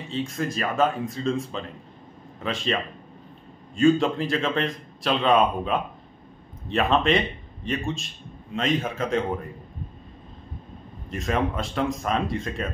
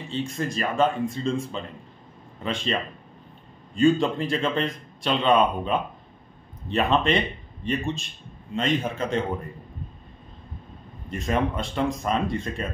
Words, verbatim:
एक से ज्यादा इंसिडेंट्स बनेंगे। रशिया में युद्ध अपनी जगह पे चल रहा होगा, यहाँ पे ये कुछ नई हरकतें हो रही होगी, जिसे हम अष्टम स्थान जिसे कहते हैं